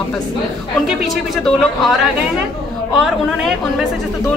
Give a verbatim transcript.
वापस। उनके पीछे पीछे दो लोग और आ गए हैं और उन्होंने उनमें से जैसे दो